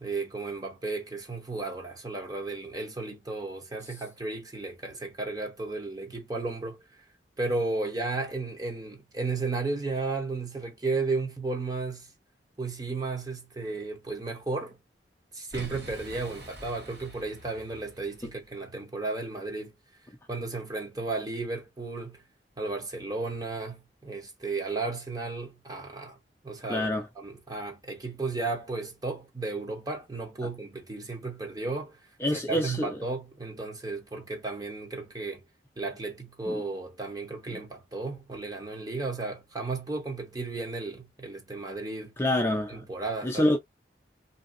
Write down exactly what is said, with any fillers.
eh, como Mbappé, que es un jugadorazo, la verdad, él, él solito se hace hat-tricks y le, ca- se carga todo el equipo al hombro. Pero ya en, en, en escenarios ya donde se requiere de un fútbol más, pues sí, más este, pues mejor, siempre perdía o empataba. Creo que por ahí estaba viendo la estadística que en la temporada el Madrid, cuando se enfrentó a Liverpool, al Barcelona, este, al Arsenal, a, o sea, Claro. a, a equipos ya pues top de Europa, no pudo competir, siempre perdió, si Es, acaso es, empató, entonces, porque también creo que el Atlético también creo que le empató o le ganó en liga, o sea, jamás pudo competir bien el, el este Madrid claro, temporada, eso ¿sabes? lo,